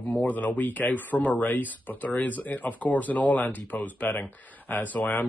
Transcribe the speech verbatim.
more than a week out from a race, but there is, of course, in all anti-post betting. Uh, so I am